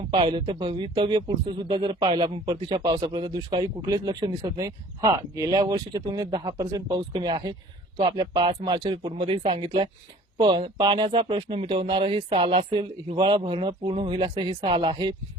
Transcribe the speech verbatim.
पाहिलं तर भवितव्य पुढचं सुद्धा जर पाहिलं आपण परतीच्या पावसापर्यंत दुष्काळी कुठलेच लक्षण दिसत नाही. हा, गेल्या वर्षीच्या तुलनेत दहा पर्सेंट पाऊस कमी आहे, तो आपल्या पाच मार्च रिपोर्टमध्ये सांगितलाय. पण पाण्याचा प्रश्न मिटवणारं हे साल असेल, हिवाळा भरणं पूर्ण होईल असं हे साल आहे.